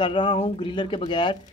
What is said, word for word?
कर रहा हूँ ग्रिलर के बगैर।